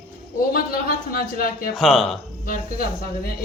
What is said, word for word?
ਉਹ ਮਤਲਬ ਹੱਥ ਨਾਲ ਚਲਾ ਕੇ ਆਪਾਂ ਵਰਕ ਕਰ ਸਕਦੇ ਆ।